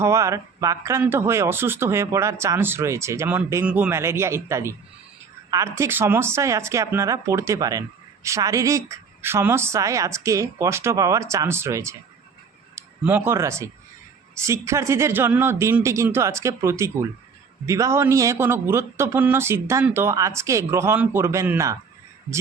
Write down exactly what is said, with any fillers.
হওয়ার বা আক্রান্ত হয়ে অসুস্থ হয়ে পড়ার চান্স রয়েছে, যেমন ডেঙ্গু, ম্যালেরিয়া ইত্যাদি। আর্থিক সমস্যায় আজকে আপনারা পড়তে পারেন। শারীরিক সমস্যায় আজকে কষ্ট পাওয়ার চান্স রয়েছে। মকর রাশি, শিক্ষার্থীদের জন্য দিনটি কিন্তু আজকে প্রতিকূল। বিবাহ নিয়ে কোনো গুরুত্বপূর্ণ সিদ্ধান্ত আজকে গ্রহণ করবেন না।